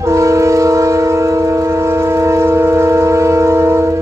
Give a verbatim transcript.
(no speech)